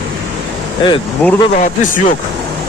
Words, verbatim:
Evet, burada da hadis yok.